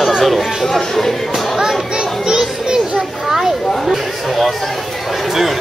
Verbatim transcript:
Little. But these things are tight. So awesome. Dude.